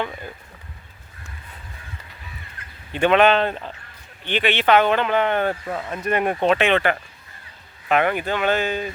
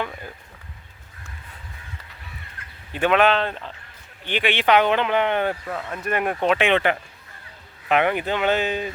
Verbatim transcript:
ഇത് നമ്മളെ ഈ ഈ ഭാഗമാണ് നമ്മളെ അഞ്ച് തെങ്ങ് കോട്ടയിലോട്ട ഭാഗം. ഇത് നമ്മൾ